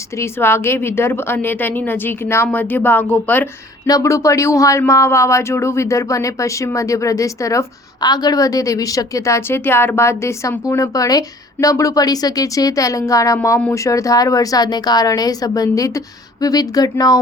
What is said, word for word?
ત્રીસ વાગે વિદર્ભ અને તેની નજીકના મધ્ય ભાગો પર નબળું પડ્યું. હાલમાં વાવાઝોડું વિદર્ભ અને પશ્ચિમ મધ્યપ્રદેશ તરફ આગળ વધે તેવી શક્યતા છે. ત્યારબાદ તે સંપૂર્ણપણે નબળું પડી શકે છે. તેલંગાણામાં મુશળધાર વરસાદને કારણે સંબંધિત વિવિધ ઘટનાઓ